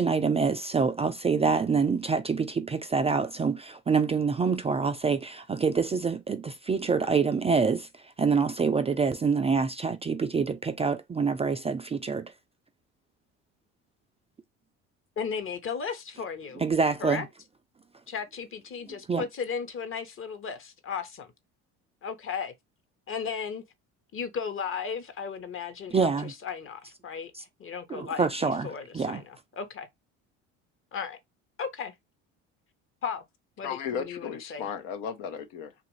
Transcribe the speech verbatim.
item is. So I'll say that, and then ChatGPT picks that out. So when I'm doing the home tour, I'll say, okay, this is a, the featured item is, and then I'll say what it is. And then I ask ChatGPT to pick out whenever I said featured. And they make a list for you. Exactly. Correct? ChatGPT just yeah. puts it into a nice little list. Awesome. Okay. And then you go live, I would imagine, yeah. after sign off, right? You don't go live for sure. before the yeah. sign off. Okay. All right. Okay. Paul, what, oh, do, hey, what do you want to say? That's really smart. I love that idea.